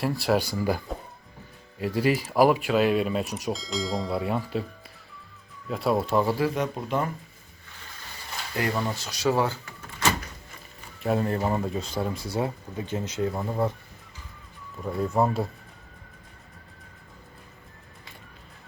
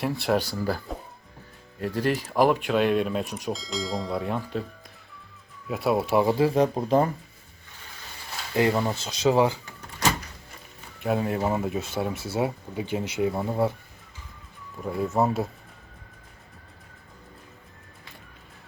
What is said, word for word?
kentin içərisində edirik. Alıb kiraya vermək üçün çox uyğun variantdır. Yataq otağıdır və buradan eyvana çıxışı var. Gəlin eyvanı da göstərim sizə. Burada geniş eyvanı var. Bura eyvandır.